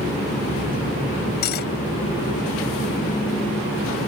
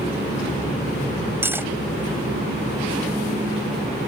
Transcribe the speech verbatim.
(no speech)